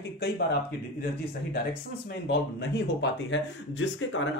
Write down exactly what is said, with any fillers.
कि कई बार आपकी एनर्जी सही डायरेक्शंस में इन्वॉल्व नहीं हो पाती है, जिसके कारण